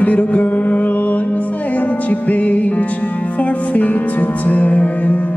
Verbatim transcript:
Little girl is a empty page for fate to turn.